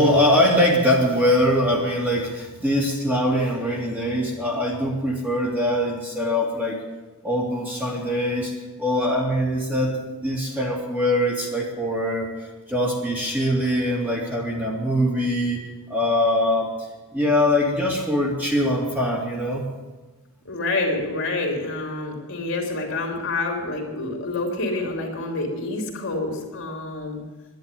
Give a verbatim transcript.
Well, I like that weather. I mean, like these cloudy and rainy days. I, I do prefer that instead of like all those sunny days. Well, I mean, is that this kind of weather? It's like for just be chilling, like having a movie. Uh, yeah, like just for chill and fun, you know. Right, right. Um, and yes, like I'm, I'm like lo- located on like on the East Coast. Um,